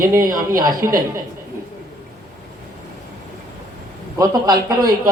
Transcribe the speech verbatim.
জেনে আমি আসি নাই। গতকালকেরও এই